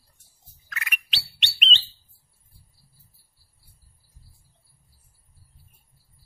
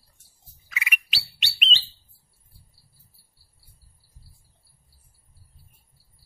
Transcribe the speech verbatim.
(no speech)